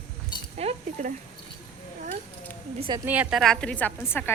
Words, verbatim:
हे बघ तिकडं दिसत नाही आता. रात्रीच आपण सकाळी